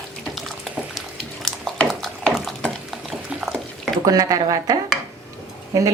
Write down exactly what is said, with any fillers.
ఉడుకున్న తర్వాత